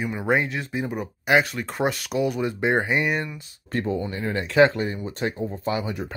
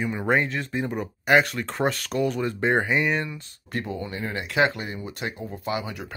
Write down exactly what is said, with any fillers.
human ranges, being able to actually crush skulls with his bare hands. People on the internet calculating would take over five hundred